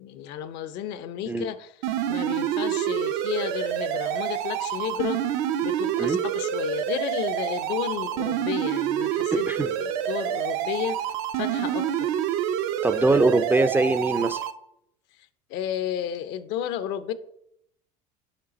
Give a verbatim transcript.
يعني على ما أظن أمريكا إمم. ما بينفعش فيها غير الهجرة، وما جاتلكش هجرة بتبقى إمم. صعبة شوية، غير ال الدول الأوروبية، يعني أنا حسيت الدول الأوروبية فاتحة أكتر. طب دول أوروبية زي مين مثلًا؟ آآ الدول الأوروبية